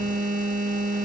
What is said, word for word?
(no speech)